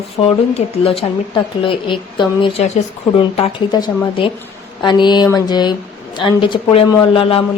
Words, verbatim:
फोडून घेतलं, छान मीठ टाकलं, एक मिरची अशीच खुडून टाकली त्याच्यामध्ये आणि म्हणजे अंड्याच्या पोळ्या मुलाला